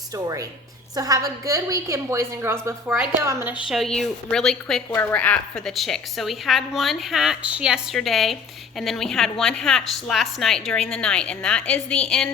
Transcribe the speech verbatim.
story. So have a good weekend, boys and girls. Before I go, I'm going to show you really quick where we're at for the chicks. So we had one hatch yesterday, and then we had one hatch last night during the night, and that is the end